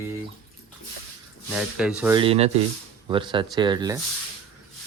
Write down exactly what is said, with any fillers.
ને આજ કંઈ સોયડી નથી વરસાદ છે એટલે